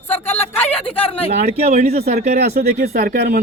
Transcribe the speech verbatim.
सरकारला काही अधिकार नाही. लाडक्या बहिणीचं सरकार आहे असं देखील सरकार